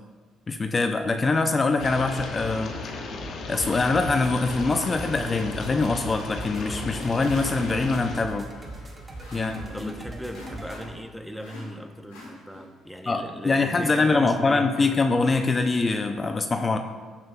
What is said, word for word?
مش متابع، لكن انا مثلا اقول لك انا بعشق آه، أسو... يعني بقى انا في المصري بحب اغاني اغاني واصوات، لكن مش مش مغني مثلا بعيد وانا متابعه يعني. طب بتحب بتحب اغاني ايه؟ ده ايه الاغاني اللي اكتر اللي بتحبها يعني ال- اه ال- يعني اللي حمزة نمرة بيغني مؤخرا في كام اغنيه كده ليه بسمعهم